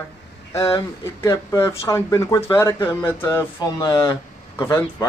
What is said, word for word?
Um, ik heb uh, waarschijnlijk binnenkort werk met uh, van uh, Covent.